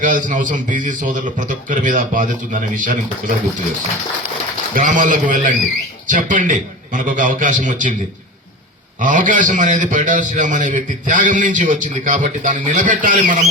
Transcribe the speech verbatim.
జరగాల్సిన అవసరం బీసీ సోదరులు ప్రతి ఒక్కరి మీద బాధ్యత ఉందనే విషయాన్ని ఇంకొకసారి గుర్తు చేస్తాను. గ్రామాల్లోకి వెళ్ళండి, చెప్పండి మనకు ఒక అవకాశం వచ్చింది. ఆ అవకాశం అనేది పరిటాల శ్రీరామ్ అనే వ్యక్తి త్యాగం నుంచి వచ్చింది కాబట్టి దాన్ని నిలబెట్టాలి మనం.